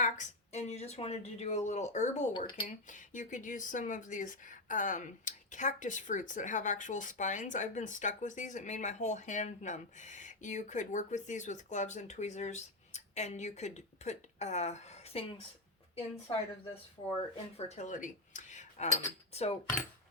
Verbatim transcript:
box and you just wanted to do a little herbal working, you could use some of these um, cactus fruits that have actual spines. I've been stuck with these. It made my whole hand numb. You could work with these with gloves and tweezers, and you could put uh, things inside of this for infertility. Um, so